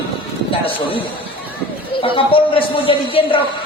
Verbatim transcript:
Tidak ada suaminya. Pak Kapolres mau jadi jenderal,